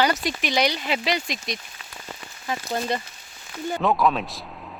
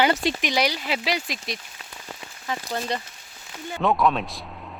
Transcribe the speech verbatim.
ಹಣಪ್ ಸಿಕ್ತಿಲ್ಲ, ಇಲ್ಲಿ ಹೆಬ್ಬೆಲ್ ಸಿಕ್ತಿತ್ತು. ಹಾಕೊಂದು no comments.